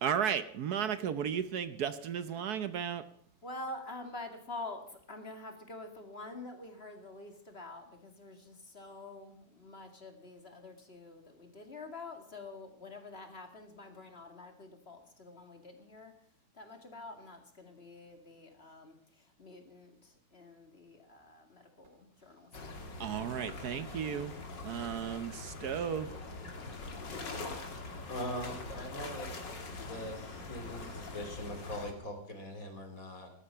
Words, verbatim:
All right, Monica, what do you think Dustin is lying about? Well, um, by default, I'm going to have to go with the one that we heard the least about because there's just so much of these other two that we did hear about. So whenever that happens, my brain automatically defaults to the one we didn't hear that much about, and that's going to be the um, mutant in the uh, medical journals. All right, thank you. Um, Stove. Um, I have like the suspicion Macaulay Culkin and him are not